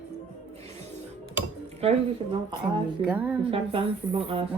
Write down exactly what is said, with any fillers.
Kaya hindi sobrang kaas. Masarap sana sobrang asin.